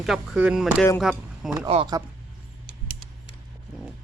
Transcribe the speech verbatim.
กลับคืนเหมือนเดิมครับหมุนออกครับ